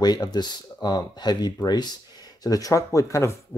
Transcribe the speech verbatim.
weight of this um, heavy brace. So the truck would kind of,